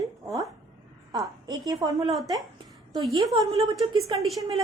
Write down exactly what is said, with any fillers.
और आ, एक ये फॉर्मूला होता है। तो ये फॉर्मूला बच्चों किस कंडीशन में